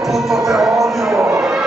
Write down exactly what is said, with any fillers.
tutto te odio.